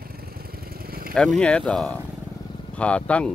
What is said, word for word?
em hiện là hà tăng